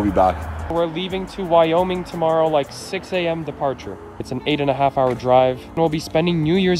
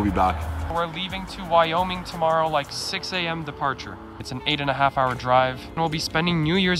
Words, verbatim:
We'll be back. We're leaving to Wyoming tomorrow, like six A M departure. It's an eight and a half hour drive. And we'll be spending New Year's